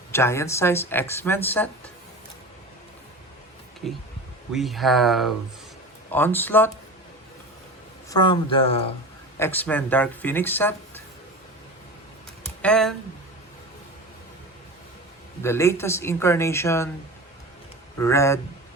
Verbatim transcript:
giant size X-Men set. Okay, we have Onslaught from the X-Men Dark Phoenix set, and the latest incarnation, Red